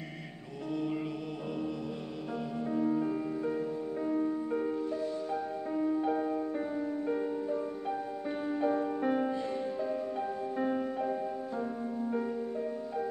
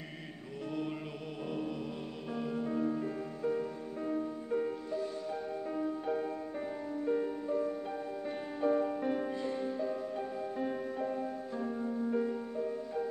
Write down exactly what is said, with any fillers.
(no speech)